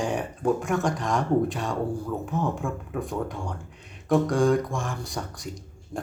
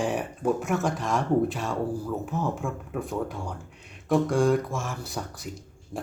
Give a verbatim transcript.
บทพระคาถาบูชาองค์หลวงพ่อพระพุทธโสธรก็เกิดความศักดิ์สิทธิ์